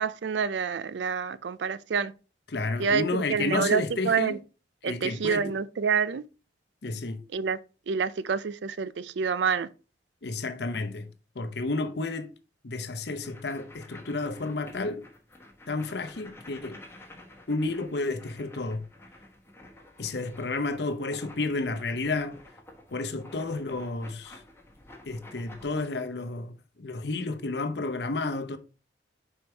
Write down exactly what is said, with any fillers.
haciendo la, la comparación. Claro, Iba a uno, decir el que que el no se neurótico es el, despeje, el el que tejido puede, industrial eh, sí, y la, y la psicosis es el tejido a mano. exactamente, porque uno puede deshacerse, está estructurado de forma tal, tan frágil, que un hilo puede destejer todo y se desprograma todo, por eso pierden la realidad, por eso todos los, este, todos la- los, los hilos que lo han programado, to-